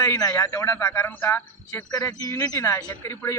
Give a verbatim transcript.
नाही. या तेवढ्याच कारण का शेतकऱ्याची युनिटी नाही. शेतकरी पुढे